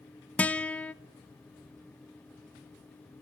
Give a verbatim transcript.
(no speech)